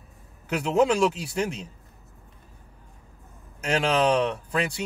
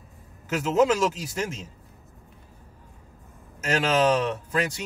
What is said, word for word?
Because the woman looked East Indian. And uh, Francine